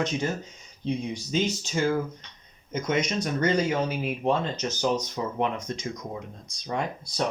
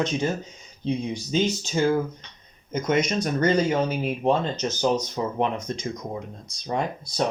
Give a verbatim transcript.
what you do, you use these two equations, and really you only need one. It just solves for one of the two coordinates, right? So